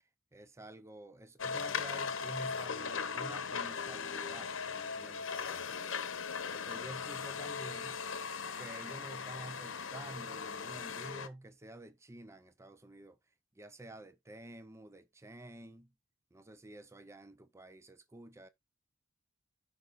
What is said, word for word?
Es algo, es, es una inestabilidad. Yo escuché también que ellos no están aceptando ningún envío que sea de China en Estados Unidos, ya sea de Temu, de Chain. No sé si eso allá en tu país se escucha.